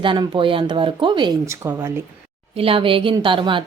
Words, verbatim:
ధనం పోయేంత వరకు వేయించుకోవాలి. ఇలా వేగిన తర్వాత